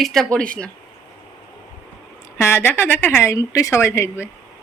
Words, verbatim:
Disturb করিস না। হ্যাঁ দেখা দেখা, হ্যাঁ এই মুখটাই সবাই দেখবে।